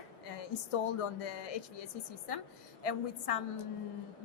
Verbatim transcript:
uh, installed on the H V A C system, and with some